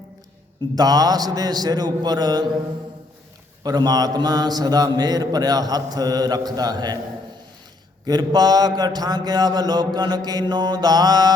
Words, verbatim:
ਦਾਸ ਦੇ ਸਿਰ ਉੱਪਰ ਪਰਮਾਤਮਾ ਸਦਾ ਮਿਹਰ ਭਰਿਆ ਹੱਥ ਰੱਖਦਾ ਹੈ। ਕਿਰਪਾ ਕਠਾਂ ਕੇ ਅਵਲੋਕਨ ਕੀਨੋ ਦਾ